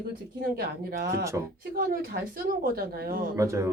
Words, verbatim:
이거 지키는 게 아니라 그쵸. 시간을 잘 쓰는 거잖아요. 음. 맞아요.